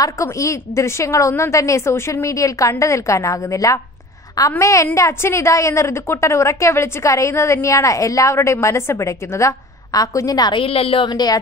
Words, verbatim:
ആർക്കും ഈ ദൃശ്യങ്ങളൊന്നും തന്നെ സോഷ്യൽ മീഡിയയിൽ കണ്ടു നിൽക്കാനാകുന്നില്ല. അമ്മേ, എന്റെ അച്ഛൻ ഇതാ എന്ന് ഋതുക്കുട്ടൻ ഉറക്കെ വിളിച്ച് കരയുന്നത് തന്നെയാണ് എല്ലാവരുടെയും മനസ്സ് പിടയ്ക്കുന്നത്. ആ കുഞ്ഞിന് അറിയില്ലല്ലോ അവന്റെ